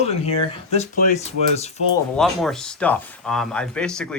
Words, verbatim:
In here, this place was full of a lot more stuff. Um, I've basically